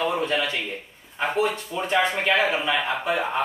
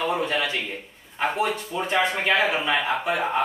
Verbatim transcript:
Cover हो जाना चाहिए। आपको फोर चार्ट्स में क्या क्या करना है, आपका